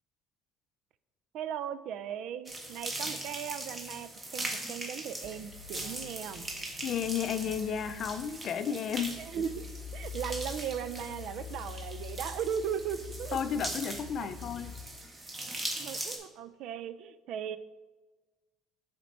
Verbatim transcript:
Hello chị, nay có một cái drama xem thực đang đến từ em, chị muốn nghe không? Nghe nha, nghe nha, hóng kể đi em. Lanh lắm, nghe drama là bắt đầu là vậy đó. Tôi chỉ đợi tới giây phút này thôi. Ok, thì